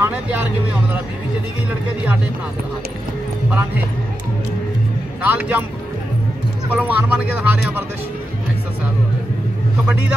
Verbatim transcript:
खाने तैयार किमें होना जरा बीवी चली गई लड़के दी आटे बना के दिखा पराठे नाल जंप पहलवान बन के दिखा रहे हैं वर्जिश एक्सरसाइज कबड्डी